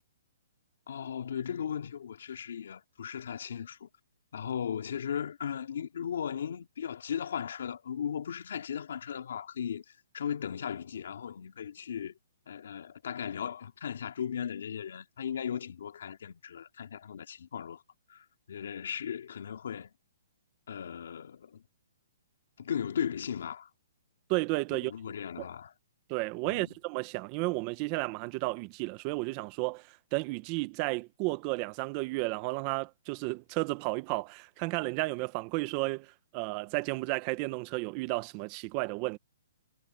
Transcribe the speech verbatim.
哦，对，这个问题我确实也不是太清楚。然后其实，嗯，您如果您比较急的换车的，如果不是太急的换车的话，可以稍微等一下雨季，然后你可以去呃呃大概了看一下周边的这些人，他应该有挺多开电动车的，看一下他们的情况如何。我觉得是可能会呃更有对比性吧。对对对，有。如果这样的话，对，我也嗯。是这么想，因为我们接下来马上就到雨季了，所以我就想说，等雨季再过个两三个月，然后让他就是车子跑一跑，看看人家有没有反馈说，呃，在柬埔寨开电动车有遇到什么奇怪的问题。